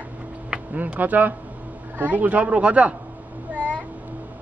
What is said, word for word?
응, 가자. 도둑을 잡으러 가자.